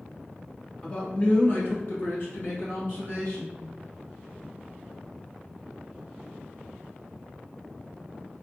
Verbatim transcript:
About noon, I took the bridge to make an observation.